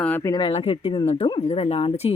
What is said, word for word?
പിന്നെ വെള്ളം കെട്ടി നിന്നിട്ടും ഇത് വല്ലാണ്ട് ചീ